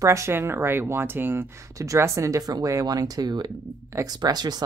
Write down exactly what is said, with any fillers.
expression, right? Wanting to dress in a different way, wanting to express yourself